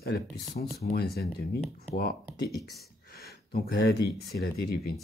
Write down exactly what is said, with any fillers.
à la puissance moins un demi fois dx. Donc, c'est la dérivée